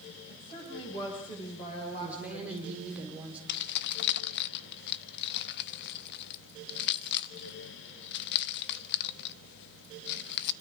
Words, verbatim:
It certainly was sitting by a last man indeed at once.